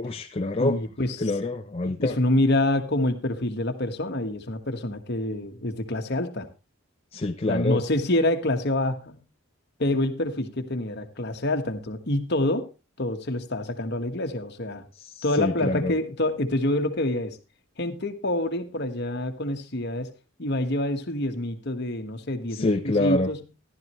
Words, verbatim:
Ush, claro, Y pues, claro, y pues alta. uno mira como el perfil de la persona y es una persona que es de clase alta. Sí, O sea, no claro. sé si era de clase baja, pero el perfil que tenía era clase alta. Entonces, y todo, todo se lo estaba sacando a la iglesia. O sea, toda la Sí, plata claro. que... to- entonces yo lo que veía es gente pobre por allá con necesidades y va y lleva de su diezmito de, no sé, diez mil Sí, claro. pesitos